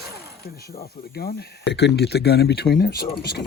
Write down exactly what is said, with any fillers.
Finish it off with a gun. I couldn't get the gun in between there, so I'm just gonna